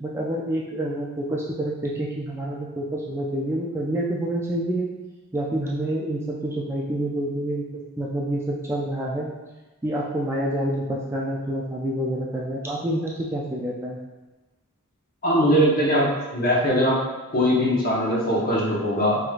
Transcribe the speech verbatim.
But अगर एक अ, focus की तरफ देखें कि हमारा जो फ़ोकस होना चाहिए वो करियर पे होना चाहिए या फिर हमें इन सब जो सोसाइटी में लोगों में मतलब ये सब चल रहा है कि आपको माया जाल में फँस जाना है, थोड़ा शादी वगैरह करना है, तो आपके हिसाब से क्या सही रहता है? हाँ, मुझे लगता है कि आप वैसे अगर आप कोई भी इंसान अगर फ़ोकस्ड होगा